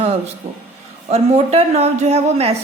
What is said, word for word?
nerves को, और motor nerve जो है वो मैसेज